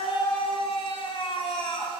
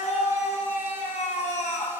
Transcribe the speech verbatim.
(no speech)